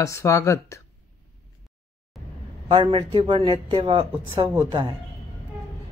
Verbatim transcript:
स्वागत और मृत्यु पर नित्य व उत्सव होता है।